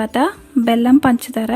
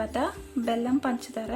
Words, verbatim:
తర్వాత బెల్లం పంచదార